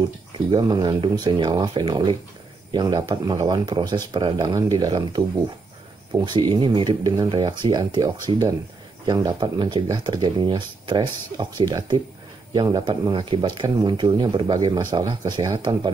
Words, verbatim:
juga mengandung senyawa fenolik yang dapat melawan proses peradangan di dalam tubuh. Fungsi ini mirip dengan reaksi antioksidan yang dapat mencegah terjadinya stres oksidatif yang dapat mengakibatkan munculnya berbagai masalah kesehatan pada